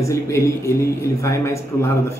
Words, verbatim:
Mas ele, ele, ele, ele vai mais pro lado da